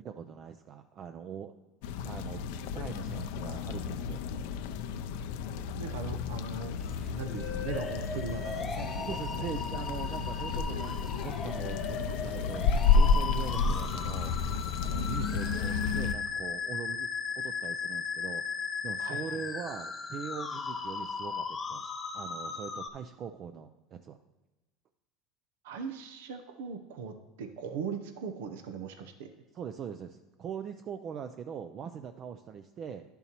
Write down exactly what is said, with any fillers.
見たことないですか？あの、あの、機械の線があるんですよ。あの、あの、なんていうんですか、メダルっていうのが、そうですね、あの、なんか、そういうことが、僕とかで、えっと、重症の病気の、有性で、なんかこう、踊る、踊ったりするんですけど、でも、それは、慶応義塾よりすごかったって言ってました。あの、それと、大志高校のやつは。愛社高校って公立高校ですかね、もしかして。そうです、そうです、そうです。公立高校なんですけど、早稲田倒したりして、